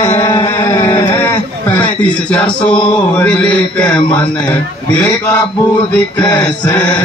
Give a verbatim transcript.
पैंतीस चार सौ लेके मन बेकाबू दिखे से